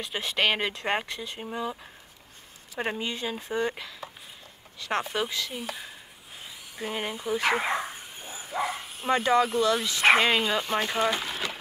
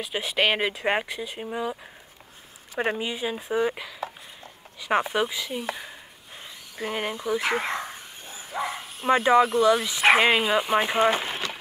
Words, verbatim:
Just a standard Traxxas remote that I'm using for it. It's not focusing. Bring it in closer. My dog loves tearing up my car.